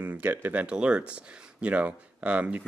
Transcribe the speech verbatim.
get event alerts. You know, um, you can